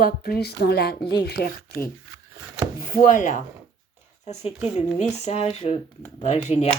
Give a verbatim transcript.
Pas plus dans la légèreté. Voilà. Ça, c'était le message bah, général.